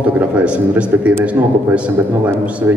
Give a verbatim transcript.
fotografēsim, respektīvi mēs nokopēsim, bet, nu, lai mums